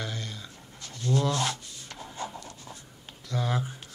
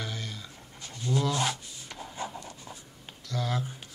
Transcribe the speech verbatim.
Вот. Так.